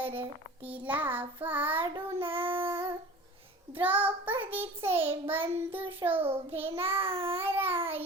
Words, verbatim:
तिला फाडून द्रौपदीचे बंधू शोभेना